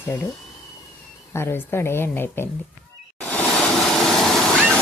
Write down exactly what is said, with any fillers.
చూడు ఆ రోజుతో డే ఎండ్ అయిపోయింది.